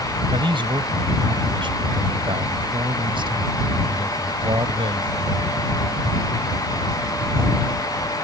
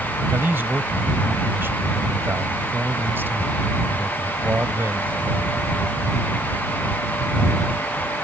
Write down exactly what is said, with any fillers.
Cadinhos roupa é uma estrutura mental organista, onde a gente acorda e trabalha.